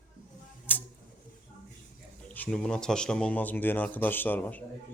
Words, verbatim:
Şimdi buna taşlama olmaz mı diyen arkadaşlar var.